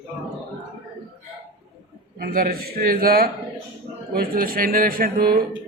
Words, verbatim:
And the registry is the goes to the sender to